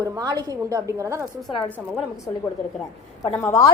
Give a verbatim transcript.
ஒரு மாளிகை உண்டு அப்படிங்கிறத ரசூல் ஸல்லல்லாஹு அலைஹி வஸல்லம் நமக்கு சொல்லி கொடுத்துருக்கிறார். இப்போ நம்ம